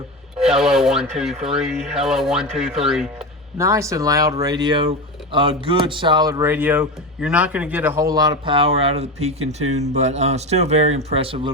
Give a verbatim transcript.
Hello, one, two, three. Hello, one, two, three. Nice and loud radio. Uh, good, solid radio. You're not going to get a whole lot of power out of the Peak and Tune, but uh, still very impressive little